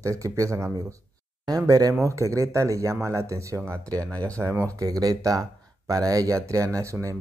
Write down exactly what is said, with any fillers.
¿Ustedes qué piensan, amigos? También veremos que Greta le llama la atención a Triana. Ya sabemos que Greta, para ella, Triana es una